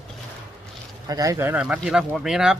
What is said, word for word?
ถ้าจะให้สวยหน่อยมัดทีละหัวแบบนี้นะครับ